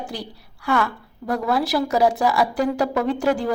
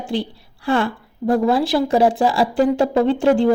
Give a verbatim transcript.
हा भगवान शंकराचा अत्यंत पवित्र दिवस